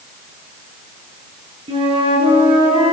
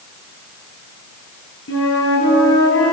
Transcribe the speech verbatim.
(no speech)